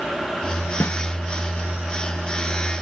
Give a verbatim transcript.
(no speech)